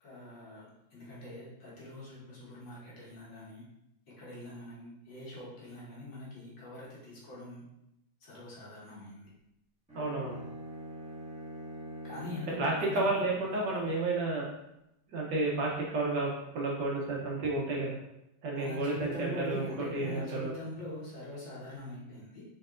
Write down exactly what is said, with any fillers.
ఆహ్, ఎందుకంటే ప్రతిరోజు ఇప్పుడు సూపర్ మార్కెట్ ఎళ్ళినా గానీ, ఎక్కడెళ్ళినా మనం ఏ షాప్‌కెళ్ళినా గానీ, మనకి కవర్ అయితే తీసుకోవడం సర్వసాధారణమైంది. అవునవును. కానీ అంటే ఎందుకంటే ప్లాస్టిక్ కవర్ లేకుండా మనం ఏమైనా అంటే ప్లాస్టిక్ కవర్ గాకుండా కోల్డ్ స సంథింగ్ ఉంటాయి గదా! దాన్ని మన గోడు సంచి జీవితంలో అంటారు. ఇది మన ఇంకోటి మన ఏమంటారు? జీవితంలో సర్వసాధారణమైపోయింది.